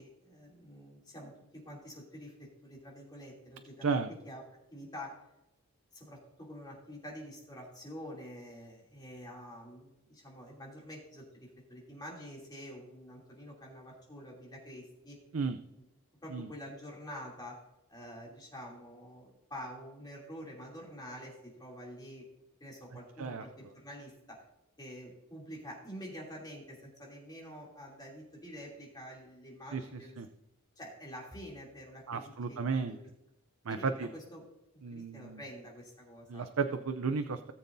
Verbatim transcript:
ehm, siamo tutti quanti sotto i "riflettori" tra virgolette, logicamente chi Certo. ha attività soprattutto con un'attività di ristorazione e ha mhmm, diciamo è maggiormente sotto i riflettori. Ti immagini se un Antonino Cannavacciuolo a Villa Crespi, Mh. mhmm, proprio Mh. quella giornata, ehm, diciamo fa un errore madornale, si trova lì, che ne so, Eh qualcuno, qualche certo. giornalista che pubblica immediatamente, senza nemmeno a diritto di replica, le Sì, immagini sì, del s sì. cioè è la fine per una crisi di Assolutamente. quest Ma quindi sotto infatti, questo punto di vista è mhmm, orrenda questa cosa. l'aspetto po l'unico aspe